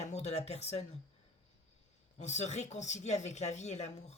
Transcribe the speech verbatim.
l'amour de la personne. On se réconcilie avec la vie et l'amour.